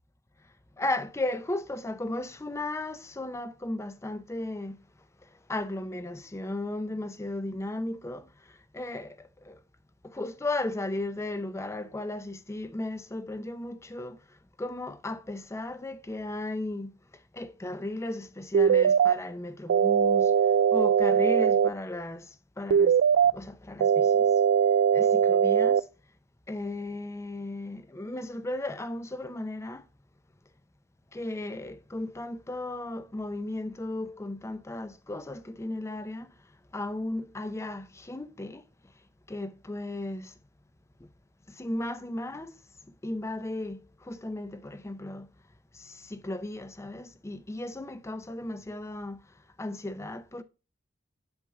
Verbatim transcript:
Ah, que justo, o sea, como es una zona con bastante aglomeración, demasiado dinámico, eh, justo al salir del lugar al cual asistí, me sorprendió mucho cómo a pesar de que hay eh, carriles especiales para el metrobús o carriles para las, para las, o sea, para las bicis, eh, ciclovías, eh, me sorprende aún sobremanera que con tanto movimiento, con tantas cosas que tiene el área, aún haya gente que pues sin más ni más invade justamente, por ejemplo, ciclovías, ¿sabes? Y, y eso me causa demasiada ansiedad porque